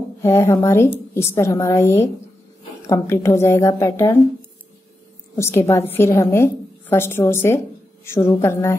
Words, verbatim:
है हमारी, इस पर हमारा ये कंप्लीट हो जाएगा पैटर्न। उसके बाद फिर हमें फर्स्ट रो से शुरू करना